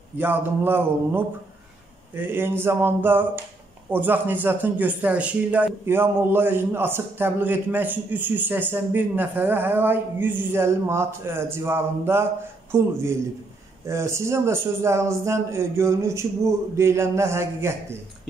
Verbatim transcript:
yardımlar olunub. Eyni zamanda Ocaq Nicatın göstərişi ilə İran Molla rejimini açıq təbliğ etmək üçün üç yüz səksən bir nəfərə hər ay yüz yüz əlli manat civarında pul verilib. Sizin də sözlərinizdən görünür ki, bu deyilənlər həqiqətdir.